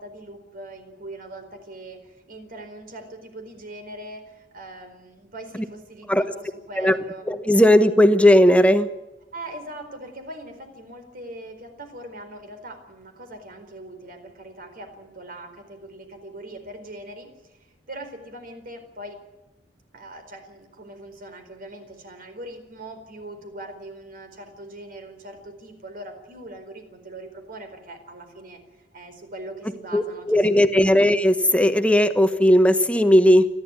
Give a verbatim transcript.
di loop in cui una volta che entra in un certo tipo di genere, ehm, poi si fossilizza un po' su quello. La visione di quel genere. Eh, esatto, perché poi in effetti molte piattaforme hanno in realtà una cosa che è anche utile, per carità, che è appunto la catego le categorie per generi, però effettivamente poi, ehm, cioè, mhmm, come funziona? Che ovviamente c'è un algoritmo, più tu guardi un certo genere, un certo tipo, allora più l'algoritmo te lo ripropone perché alla fine è su quello che si basa, no, cioè su rivedere e serie o film simili.